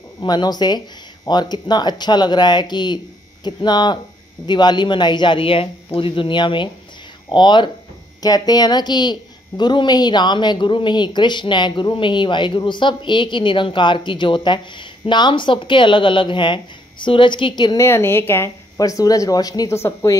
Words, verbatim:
मनों से। और कितना अच्छा लग रहा है कि कितना दिवाली मनाई जा रही है पूरी दुनिया में। और कहते हैं ना कि गुरु में ही राम है, गुरु में ही कृष्ण है, गुरु में ही वाहिगुरु, सब एक ही निरंकार की ज्योत है। नाम सबके अलग अलग हैं, सूरज की किरणें अनेक हैं, पर सूरज रोशनी तो सबको